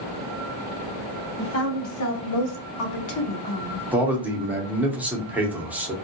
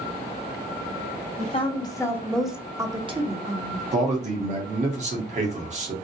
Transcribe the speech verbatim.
He found himself most opportune. Thought of the magnificent pathos of